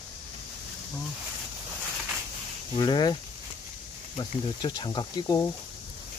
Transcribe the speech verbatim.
어, 원래 말씀드렸죠, 장갑 끼고